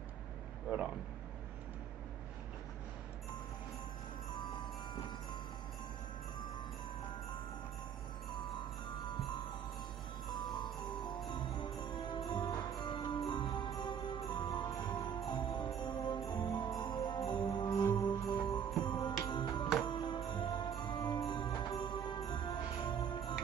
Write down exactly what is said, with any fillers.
Hold on.